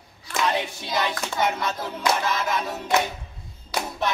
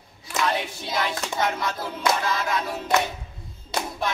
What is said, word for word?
আরে শিরায় শিখার মাতন মারার আনন্দে